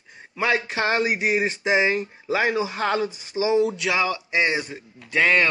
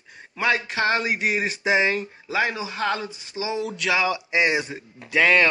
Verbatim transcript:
Mike Conley did his thing. Lionel Hollins slowed y'all ass down.